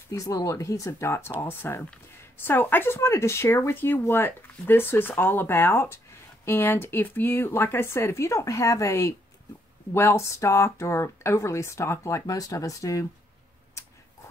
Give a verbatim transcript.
these little adhesive dots also. So I just wanted to share with you what this is all about. And if you, like I said, if you don't have a well-stocked or overly stocked like most of us do